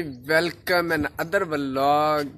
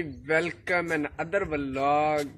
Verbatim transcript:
Welcome another vlog.